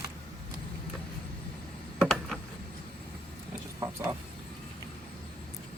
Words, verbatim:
It just pops off.